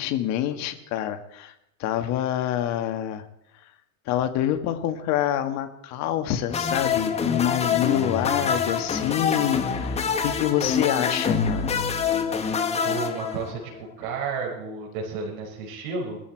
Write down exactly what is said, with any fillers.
recentemente, cara, tava tava doido pra comprar uma calça, sabe? Mais lilás, assim. O que que você acha? Uma calça tipo cargo, dessa, nesse estilo?